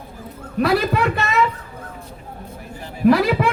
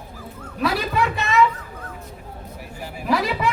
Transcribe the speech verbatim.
मणिपुर का मणिपुर